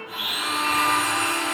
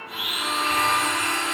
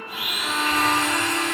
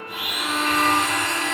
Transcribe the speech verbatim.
(no speech)